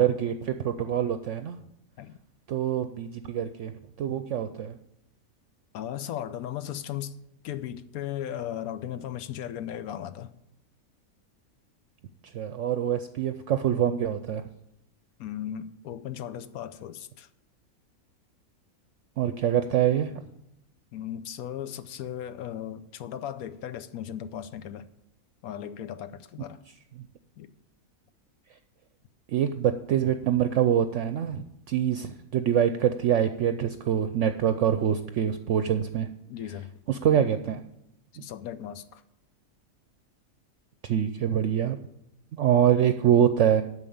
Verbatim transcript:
Gateway protocol होता है ना, तो बीजीपी करके, तो वो क्या होता है? हाँ, सो ऑटोनोमस सिस्टम्स के बीच पे राउटिंग इंफॉर्मेशन शेयर करने का काम आता अच्छा, और ओएसपीएफ का फुल फॉर्म क्या होता है? है। Open shortest path first. और क्या करता है ये? सो सबसे अ, छोटा पाथ देखता है डेस्टिनेशन तक पहुंचने के लिए, लाइक डेटा पैकेट्स के द्वारा। ये- एक बत्तीस बिट नंबर का वो होता है ना चीज़, जो डिवाइड करती है आईपी एड्रेस को नेटवर्क और होस्ट के उस पोर्शंस में, जी सर। उसको क्या कहते हैं? Subnet mask. ठीक है, बढ़िया। और एक वो होता है